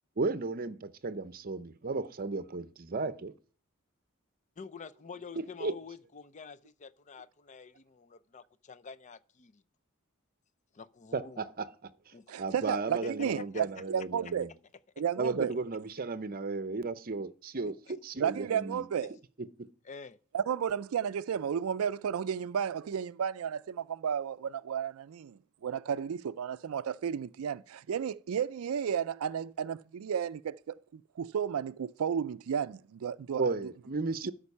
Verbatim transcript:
Wewe ndio unayempachikaga msomi, labda kwa sababu ya pointi zake. Juu kuna siku moja ulisema wewe huwezi kuongea na sisi, hatuna hatuna elimu, tunakuchanganya akili tu. Tunakuvuruga. Sasa lakini ya ng'ombe, ya ng'ombe tulikuwa tunabishana mimi na wewe, ila sio sio sio. Lakini ya ng'ombe eh, ya ng'ombe unamsikia anachosema? Ulimwambia watoto wanakuja nyumbani, wakija nyumbani wanasema kwamba wana, wana nani, wanakaririshwa, wanasema watafeli mitihani. Yaani yani yeye anafikiria ana, ana yani katika kusoma ni kufaulu mitihani. Ndio ndio mimi sio